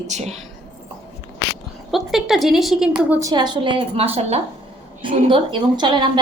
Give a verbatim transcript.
প্রত্যেকটা জিনিসই কিন্তু হচ্ছে আসলে মাশাআল্লাহ সুন্দর। এবং চলেন আমরা